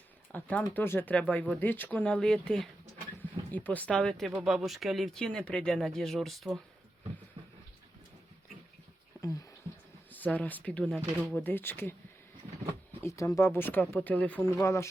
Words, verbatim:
А там теж треба й водичку налити, і поставити, бо бабушка Алівтіни прийде на дежурство. Зараз піду наберу водички. І там бабушка потелефонувала,